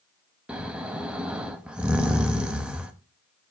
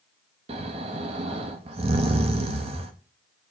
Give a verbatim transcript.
(no speech)